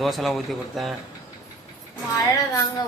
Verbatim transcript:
தோசைலாம் ஊற்றி கொடுத்தேன். மழை தாங்க